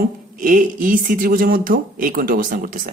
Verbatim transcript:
এ E C ত্রিভুজের মধ্যেও এই কোণটি অবস্থান করতেছে।